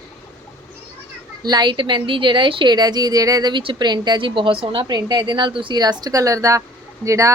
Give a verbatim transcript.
Light ਮਹਿੰਦੀ ਜਿਹੜਾ ਇਹ shade ਹੈ ਜੀ ਜਿਹੜਾ ਇਹਦੇ ਵਿੱਚ ਪ੍ਰਿੰਟ ਹੈ ਜੀ ਬਹੁਤ ਸੋਹਣਾ ਪ੍ਰਿੰਟ ਹੈ। ਇਹਦੇ ਨਾਲ ਤੁਸੀਂ ਰਸਟ ਕਲਰ ਦਾ ਜਿਹੜਾ